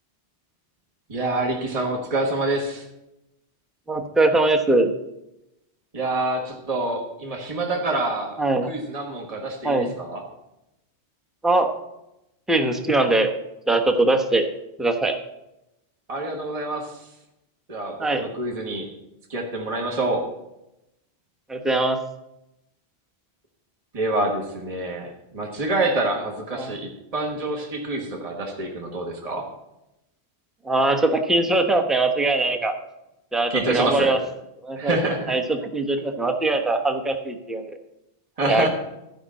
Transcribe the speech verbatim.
いやー、リキさんお疲れ様です。お疲れ様です。いやー、ちょっと今暇だからクイズはい。何問か出していいですはい。か？あ、クイズ好きなんで、じゃあちょっと出してください。ありがとうございます。じゃあはい。僕のクイズに付き合ってもらいましょありがとうございまう。ではですね、間違えたら恥ずかす。しい一般常識クイズとか出していくのどうですか？ああー、ちょっと緊張しますね。間違いないか。じゃあちょっと緊張します？頑張ります。お願いします。はい、ちょっと緊張します。間違えたら恥ずかしいっていうんで。いや、